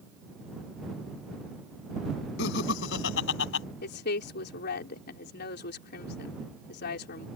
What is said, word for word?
His face was red, and his nose was crimson. His eyes were